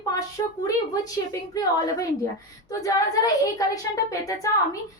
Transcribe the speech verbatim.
পাঁচশো কুড়ি with shipping free all over India. তো যারা যারা এই কালেকশনটা পেতে চাও আমি